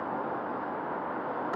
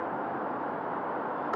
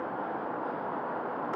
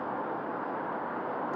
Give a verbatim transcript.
(no speech)